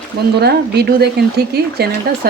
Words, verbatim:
বন্ধুরা ভিডিও দেখেন ঠিকই, চ্যানেলটা